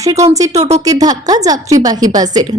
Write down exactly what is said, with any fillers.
মুন্সিগঞ্জে টোটোকে ধাক্কা যাত্রীবাহী বাসের।